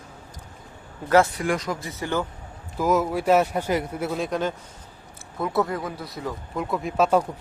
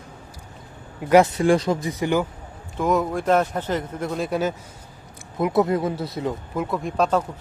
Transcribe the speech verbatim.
গাছ ছিল, সবজি ছিল, তো ওইটা শেষ হয়ে গেছে। দেখুন এখানে ফুলকপি কিন্তু ছিল, ফুলকপি, পাতাকপি,